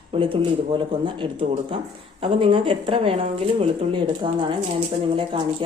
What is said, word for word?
വെളുത്തുള്ളി ഇതുപോലെ ഒന്ന് എടുത്തു കൊടുക്കാം. അപ്പം നിങ്ങൾക്ക് എത്ര വേണമെങ്കിലും വെളുത്തുള്ളി എടുക്കാവുന്നതാണ്. ഞാനിപ്പോൾ നിങ്ങളെ കാണിക്കാം.